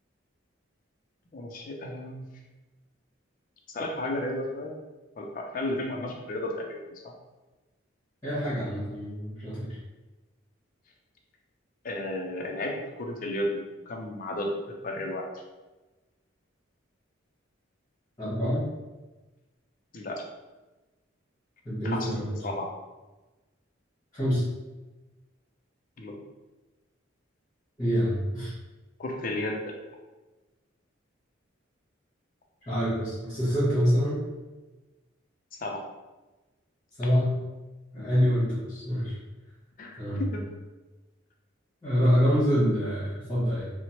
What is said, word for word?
ماشي. أم، أسألك في حاجة رياضة شوية، ولا إحنا الاتنين مالناش في الرياضة تقريبا صح؟ اي حاجة عامة، مش هتفرق. آه، لعبت كرة اليد وكم عددكم في الفريق الواحد؟ أربعة. لا. اديني خمسة، اختيارات. سبعة. خمسة. لا. ايه يعني؟ كرة اليد. مش عارف، بس بس ستة مثلا. سبعة. سبعة. عيني وانت بس ماشي. تمام. ر- رمز ال- الفضة ايه؟